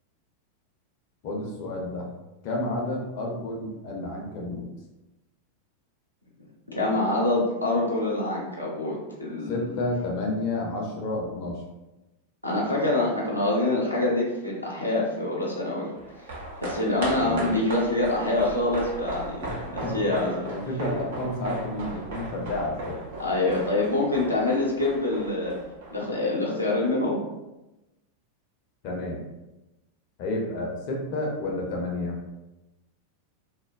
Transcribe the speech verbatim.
خد السؤال ده، كم عدد أرجل العنكبوت؟ كم عدد أرجل العنكبوت؟ ال... ستة، تمانية، عشرة، اتناشر. أنا فاكر إن إحنا كنا واخدين الحاجة دي في الأحياء في أولى ثانوي، بس بأمانة ما كنتش بفتكر أحياء خالص يعني، ناسيها أوي. فكرة الأرقام ساعات بتكون خداعة شوية. أيوة، طيب ممكن تعمل لي سكيب الاختيارين منهم؟ تمام. هيبقى ستة ولا تمانية؟